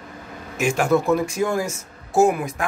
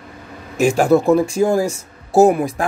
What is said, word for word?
Estas dos conexiones, como están